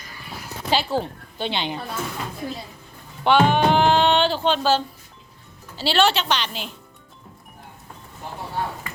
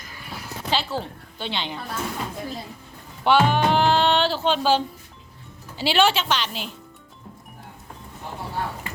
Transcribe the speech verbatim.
แค่กุ้งตัวใหญ่อะปอทุกคนเบิ้งอันนี้โลจักบาทนี่